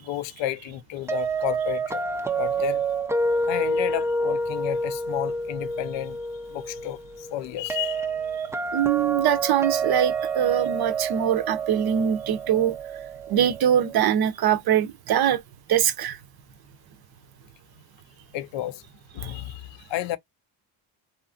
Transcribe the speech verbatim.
go straight into the corporate job. But then I ended up working at a small independent bookstore for years. Mm, that sounds like a much more appealing detour, detour than a corporate dark desk. It was. I